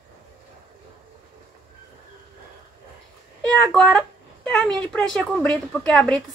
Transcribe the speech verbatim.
E agora termina de preencher com brita, porque a brita